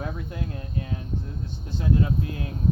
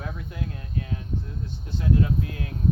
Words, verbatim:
everything, and, and this, this ended up being